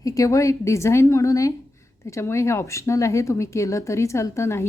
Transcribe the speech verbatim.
हे केवळ एक डिझाईन म्हणून आहे, त्याच्यामुळे हे ऑप्शनल आहे, तुम्ही केलं तरी चालतं, नाही